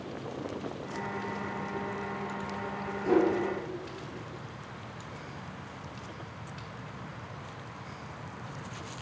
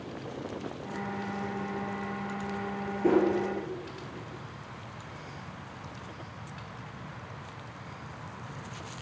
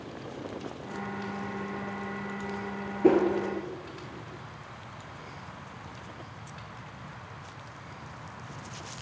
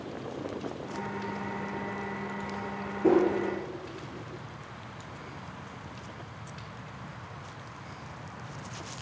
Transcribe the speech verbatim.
(no speech)